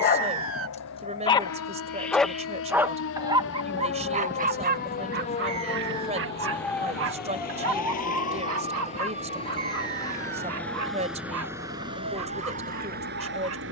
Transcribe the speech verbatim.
So, the remembrance of his threat in the churchyard, "You may shield yourself behind your family and your friends, I will strike at you through the dearest and the bravest of them," suddenly recurred to me, and brought with it a thought which urged